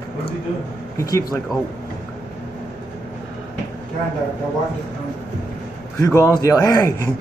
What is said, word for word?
What's he doing? He keeps like, oh. Yeah, the, the one is coming. You go on and yell, hey!